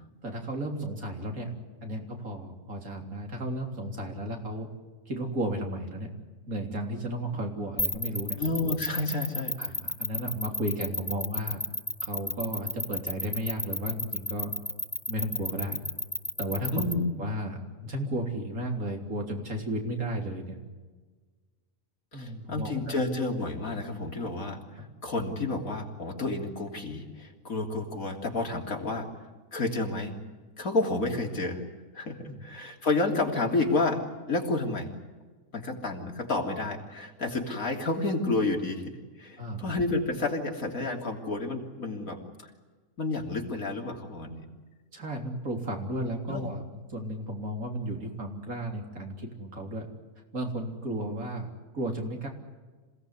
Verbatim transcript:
แต่ถ้าเขาเริ่มสงสัยแล้วเนี่ย อันเนี้ยก็พอ พอจะทำได้ ถ้าเขาเริ่มสงสัยแล้ว แล้วเขาคิดว่า "กลัวไปทำไมแล้วเนี่ย เหนื่อยจังที่จะต้องมาคอยกลัวอะไรก็ไม่รู้เนี่ย" เออ ใช่ ๆ ๆ อา อันนั้นน่ะมาคุยกัน ผมมองว่า เขาก็จะเปิดใจได้ไม่ยากเลยว่า จริง ๆ ก็ไม่ต้องกลัวก็ได้ แต่ว่าถ้าอืคนบอกม ว่า "ฉันกลัวผีมากเลย กลัวจนใช้ชีวิตไม่ได้เลย" เนี่ย อืม เอผาจริง มมองว่า เจอ เจอบ่อยมากเลยครับผม ที่แบบว่า ครับ คนที่บอกว่า อ๋อ ตัวเองเนี่ยกลัวผี กลัว ๆ ๆ แต่พอถามกลับว่า "เคยเจอไหม?" เขาก็บอกไม่เคยเจอ อืม พอย้อนกลับถามไปอีกว่า "แล้วกลัวทำไม?" มันก็ตัน มันก็ตอบไม่ได้ แต่สุดท้ายเขาก็ยังกลัวอยู่ดี อเพราะอันา นี้มันเป็นสัญญา สัญชาตญาณความกลัวที่มัน มันแบบ มันอย่างลึกไปแล้วหรือเปล่าครับผมอันนี้? ใช่ มันปลูกฝังด้วย แล้วก็เนาะ ส่วนหนึ่งผมมองว่า มันอยู่ที่ความกล้าในการคิดของเขาด้วย บางคนกลัวว่า กลัวจนไม่กล้า